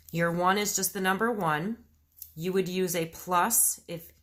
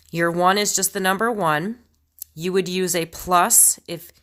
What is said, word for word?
Your one is just the number one. You would use a plus if